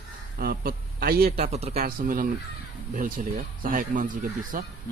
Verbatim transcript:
आइए एक पत्रकार सम्मेलन भेल छलैया सहायक मंत्री के दिस से